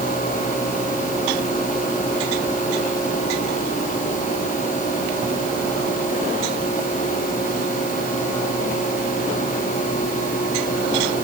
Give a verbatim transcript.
(no speech)